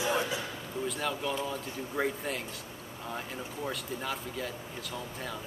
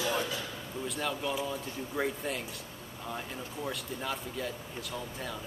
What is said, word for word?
boy who has now gone on to do great things, uh, and of course did not forget his hometown.